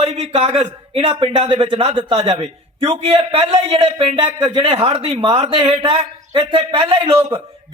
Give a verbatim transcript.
ਕੋਈ ਵੀ ਕਾਗਜ਼ ਇਹਨਾਂ ਪਿੰਡਾਂ ਦੇ ਵਿੱਚ ਨਾ ਦਿੱਤਾ ਜਾਵੇ, ਕਿਉਂਕਿ ਇਹ ਪਹਿਲਾਂ ਹੀ ਜਿਹੜੇ ਪਿੰਡ ਹੈ ਜਿਹੜੇ ਹੜ੍ਹ ਦੀ ਮਾਰ ਦੇ ਹੇਠ ਹੈ, ਇੱਥੇ ਪਹਿਲਾਂ ਹੀ ਲੋਕ